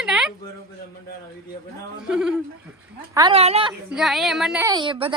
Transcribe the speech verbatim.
હાલો હાલો જો એ મને એ બધા